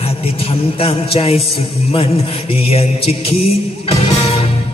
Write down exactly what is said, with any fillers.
หากได้ทำตามใจสุดมันอย่างที่คิด